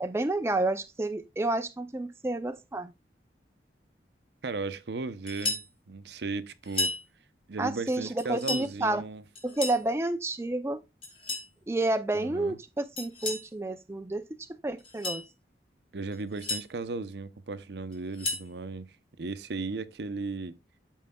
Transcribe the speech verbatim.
É bem legal. Eu acho que seria, eu acho que é um filme que você ia gostar. Cara, eu acho que eu vou ver. Não sei, tipo, já vi Assiste, bastante depois você me fala. casalzinho. Porque ele é bem antigo e é bem, Aham. tipo assim, cult mesmo. Desse tipo aí que você gosta. Eu já vi bastante casalzinho compartilhando ele e tudo mais. Esse aí é aquele.